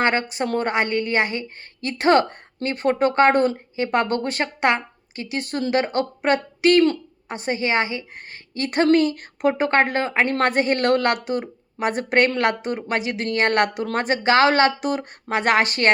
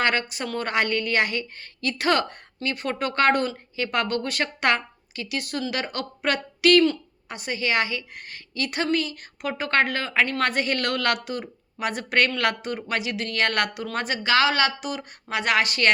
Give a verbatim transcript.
स्मारक समोर आलेली आहे. इथं मी फोटो काढून हे पा बघू शकता किती सुंदर अप्रतिम असं हे आहे. इथं मी फोटो काढलं आणि माझं हे लव लातूर, माझं प्रेम लातूर, माझी दुनिया लातूर, माझं गाव लातूर, माझा आशिया